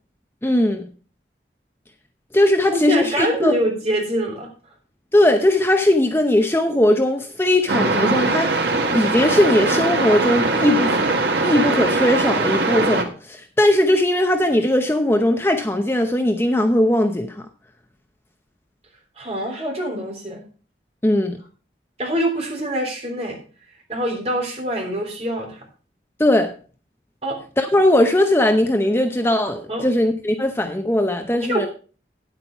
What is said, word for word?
嗯，就是它其实是一个又接近了。对，就是它是一个你生活中非常怎么说呢？它已经是你生活中必不必不可缺少的一部分了。但是就是因为它在你这个生活中太常见了，所以你经常会忘记它。好，还有这种东西。嗯。然后又不出现在室内，然后一到室外你又需要它。对。哦，等会儿我说起来，你肯定就知道，就是你肯定会反应过来，但是。